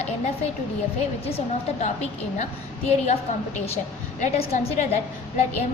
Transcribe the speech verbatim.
N F A to D F A, which is one of the topic in a theory of computation. Let us consider that let M